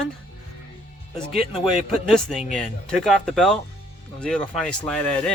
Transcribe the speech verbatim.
Let's get in the way of putting this thing in. Took off the belt. I was able to finally slide that in.